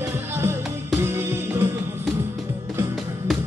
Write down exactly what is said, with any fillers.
(no speech)